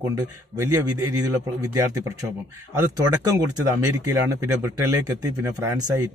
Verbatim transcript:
കൊണ്ട് വലിയ രീതിയിലുള്ള വിദ്യാർത്ഥി പ്രക്ഷോഭം അത് തുടക്കം കുറിച്ചത് അമേരിക്കയിലാണ്, പിന്നെ ബ്രിട്ടനിലേക്ക് എത്തി, പിന്നെ ഫ്രാൻസായി